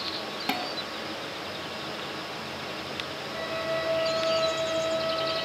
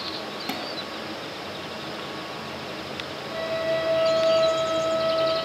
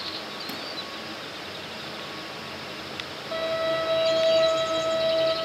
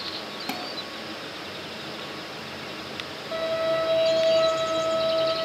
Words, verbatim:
(no speech)